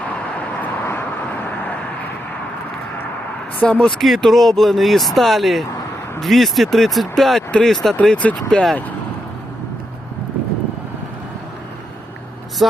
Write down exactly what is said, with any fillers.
Самоскид роблений із сталі двісті тридцять п'ять триста тридцять п'ять.